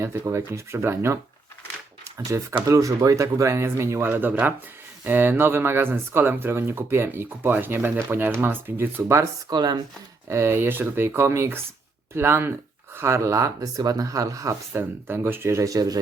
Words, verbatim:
nie tylko w jakimś przebraniu. Znaczy w kapeluszu, bo i tak ubrania nie zmienił, ale dobra. E, nowy magazyn z kolem, którego nie kupiłem i kupować nie będę, ponieważ mam Spinjitzu Bars z kolem. E, jeszcze tutaj komiks. Plan Harla, to jest chyba ten Harl Hubs, ten, ten gościu, jeżeli się